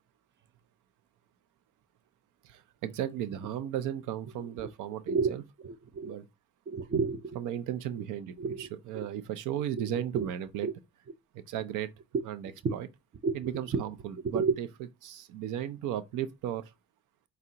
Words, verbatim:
Exactly, the harm doesn't come from the format itself, but from the intention behind it. It show, uh, if a show is designed to manipulate, exaggerate, and exploit, it becomes harmful. But if it's designed to uplift or